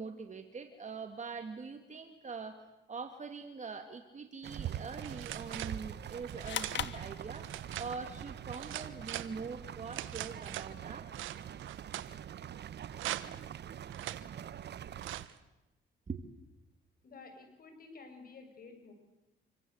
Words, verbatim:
motivated. Uh, but do you think uh, offering uh, equity early on is a good idea, or should founders be more cautious about that? The equity can be a great move,